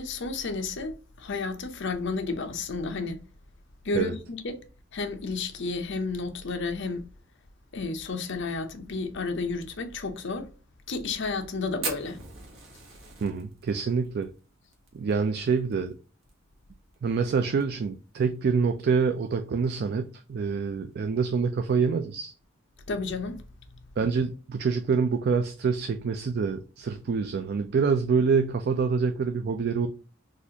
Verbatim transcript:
Son senesi hayatın fragmanı gibi aslında. Hani Evet. görüyorsun ki hem ilişkiyi hem notları hem e, sosyal hayatı bir arada yürütmek çok zor. Ki iş hayatında da böyle. Hı hı. Kesinlikle. Yani şey bir de mesela şöyle düşün. Tek bir noktaya odaklanırsan hep e, eninde sonunda kafayı yemez misin? Tabii canım. Bence bu çocukların bu kadar stres çekmesi de sırf bu yüzden. Hani biraz böyle kafa dağıtacakları bir hobileri